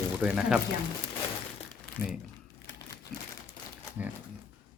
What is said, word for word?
ด้วยนะครับนี่เนี่ย